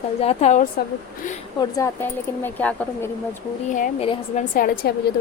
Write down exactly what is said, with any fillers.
चल जाता है और सब उठ जाते हैं, लेकिन मैं क्या करूँ, मेरी मजबूरी है। मेरे हस्बैंड साढ़े छः बजे तो